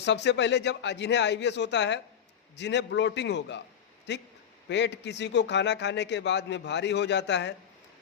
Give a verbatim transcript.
सबसे पहले जब जिन्हें आईबीएस होता है, जिन्हें ब्लोटिंग होगा, ठीक, पेट किसी को खाना खाने के बाद में भारी हो जाता है,